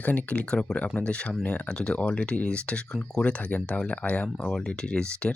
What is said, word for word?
এখানে ক্লিক করার পরে আপনাদের সামনে যদি অলরেডি রেজিস্ট্রেশন করে থাকেন তাহলে আই অ্যাম অলরেডি রেজিস্টার